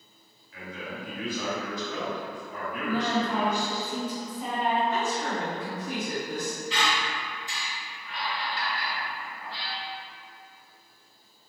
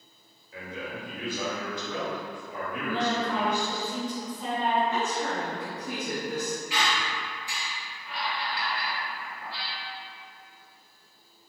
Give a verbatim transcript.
Non-college students said at As Herman completed this